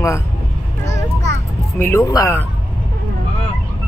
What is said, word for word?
मिलूंगा मिलूंगा